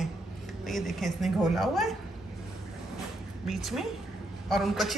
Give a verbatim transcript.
तो ये देखें इसने घोला हुआ है बीच में और उनको अच्छी